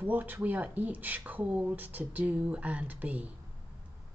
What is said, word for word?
what we are each called to do and be.